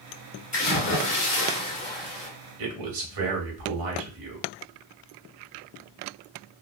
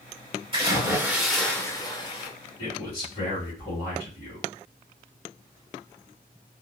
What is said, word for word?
It was very polite of you.